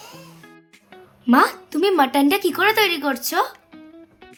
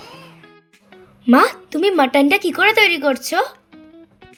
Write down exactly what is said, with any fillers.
মা, তুমি মাটনটা কি করে তৈরি করছো?